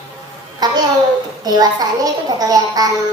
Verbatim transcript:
tapi yang dewasanya itu udah kelihatan